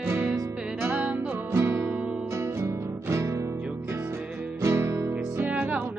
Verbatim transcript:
esperando. Yo que sé que se haga una